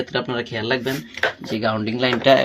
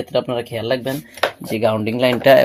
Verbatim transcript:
ক্ষেত্রে আপনারা খেয়াল রাখবেন যে গ্রাউন্ডিং লাইনটা